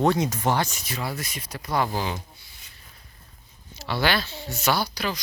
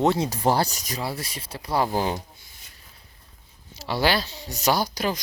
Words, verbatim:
Сьогодні двадцять градусів тепла було. Але завтра